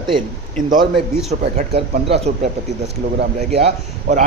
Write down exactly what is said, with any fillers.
तेल इंदौर में बीस रुपये घटकर पंद्रह सौ रुपये प्रति दस किलोग्राम रह गया और